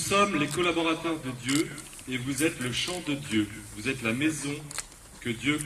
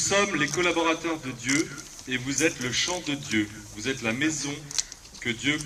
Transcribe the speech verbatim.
Nous sommes les collaborateurs de Dieu et vous êtes le champ de Dieu. Vous êtes la maison que Dieu